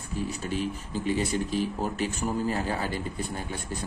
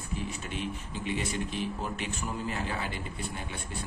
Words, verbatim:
की study, nucleic acid की, और टेक्सोनोमी में आ गया आइडेंटिफिकेशन है, क्लासिफिकेशन